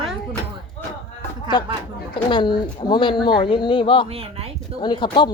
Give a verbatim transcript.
คุณหมอจักแม่นบ่แม่นหมออยู่นี่บ่แม่นไหนอันนี้ข้าวต้ม